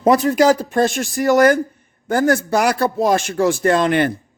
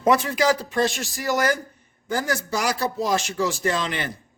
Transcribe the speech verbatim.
Once we've got the pressure seal in, then this backup washer goes down in.